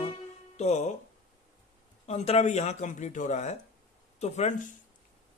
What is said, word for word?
तो अंतरा भी यहाँ कंप्लीट हो रहा है। तो फ्रेंड्स